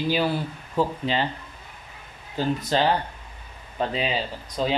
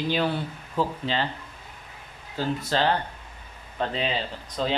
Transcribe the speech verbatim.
Yung hook niya dun sa pader. So yan.